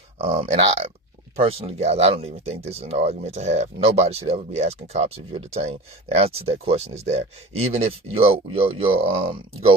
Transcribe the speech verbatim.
Um, and I personally, guys, I don't even think this is an argument to have. Nobody should ever be asking cops if you're detained. The answer to that question is there. Even if your your your um go